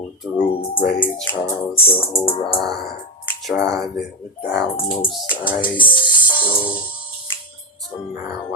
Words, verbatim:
Through Ray Charles the whole ride, driving without no sight. So, so now